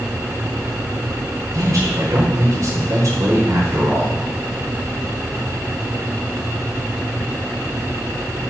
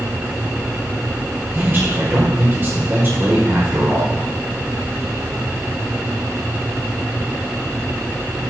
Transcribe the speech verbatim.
Actually, I don't think it's the best way after all.